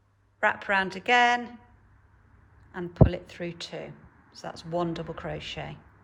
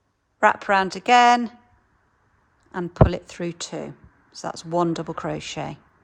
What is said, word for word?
wrap around again and pull it through two. So that's one double crochet.